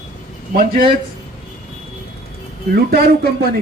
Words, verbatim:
म्हणजेच लुटारू कंपनी